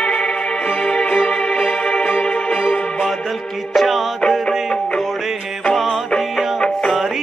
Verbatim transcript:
बादल की चादरें ओढ़े हैं